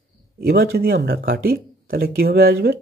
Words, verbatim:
এবার যদি আমরা কাটি তাহলে কিভাবে আসবে